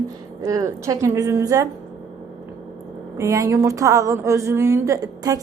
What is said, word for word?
çəkin üzünüzə. Yəni yumurta ağın özlüyündə tək